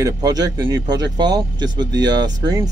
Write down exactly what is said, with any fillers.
A project, a new project file, just with the uh, screens.